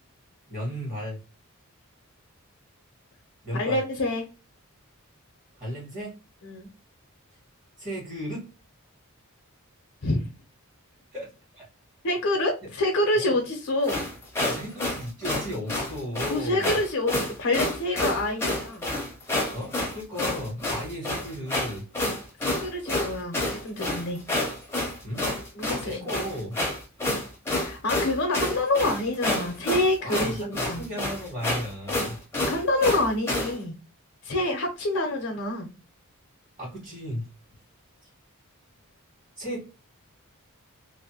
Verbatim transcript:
면발. 면발. 발냄새. 발냄새? 응. 새 그릇? 새 그릇? 새 그릇이 어딨어? 새 그릇 있지 어디 없어. 어, 새 그릇이 어딨어? 발냄새가 아니잖아. 어? 그러니까 아예 새 그릇. 새 그릇이 뭐야? 좀 좋은데. 응? 무슨 아 그거는 한 단어가 아니잖아. 새 그릇이. 한 단어가 아니야. 한 단어가 아니지. 새 합친 단어잖아. 아 그치. 새